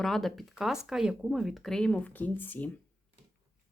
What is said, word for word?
Порада, підказка, яку ми відкриємо в кінці.